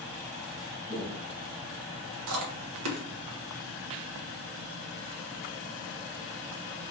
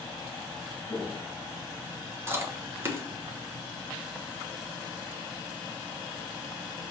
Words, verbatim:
(no speech)